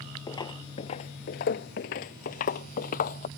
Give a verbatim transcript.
(no speech)